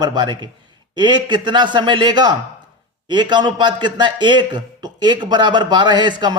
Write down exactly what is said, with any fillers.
पर बारह के। एक कितना समय लेगा, एक का अनुपात कितना, एक, तो एक बराबर बारह है, इसका